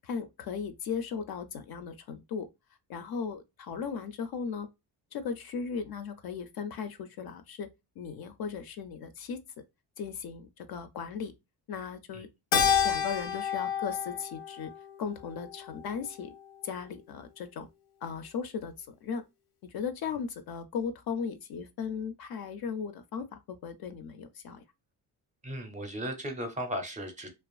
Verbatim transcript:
看可以接受到怎样的程度。然后讨论完之后呢，这个区域那就可以分派出去了，是你或者是你的妻子进行这个管理，那就两个人就需要各司其职，共同的承担起家里的这种呃收拾的责任。你觉得这样子的沟通以及分派任务的方法会不会对你们有效呀？嗯，我觉得这个方法是值